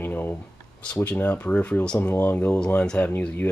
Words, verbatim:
you know, switching out peripherals, something along those lines, having to use a U